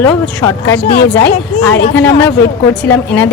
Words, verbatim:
Shortcut দিয়ে যাই। আর এখানে আমরা ওয়েট করছিলাম এনাদের